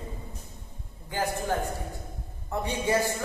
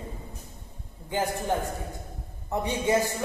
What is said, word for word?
Gas चूल्हा stage. अब ये गैस